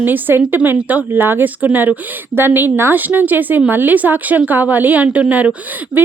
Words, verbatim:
సెంటిమెంట్తో లాగేసుకున్నారు. దాన్ని నాశనం చేసి మళ్ళీ సాక్ష్యం కావాలి అంటున్నారు.